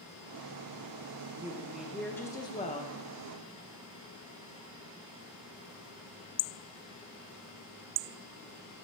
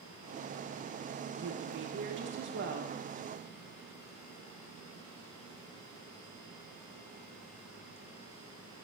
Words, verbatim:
You will be here just as well.